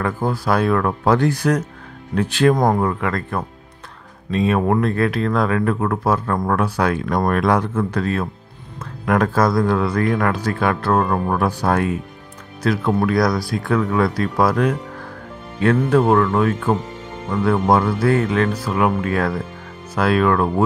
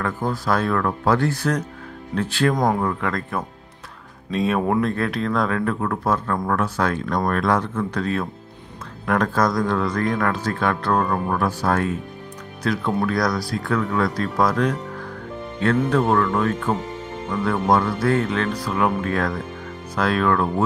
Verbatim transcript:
கிடைக்கும். சாயோட பரிசு நிச்சயமாக உங்களுக்கு கிடைக்கும். நீங்கள் ஒன்று கேட்டிங்கன்னா ரெண்டு கொடுப்பார் நம்மளோட சாய். நம்ம எல்லாருக்கும் தெரியும், நடக்காதுங்கிறதையும் நடத்தி காட்டுறவர் நம்மளோட சாய். தீர்க்க முடியாத சிக்கல்களை தீர்ப்பார். எந்த ஒரு நோய்க்கும் வந்து மருந்தே இல்லைன்னு சொல்ல முடியாது. சாயோட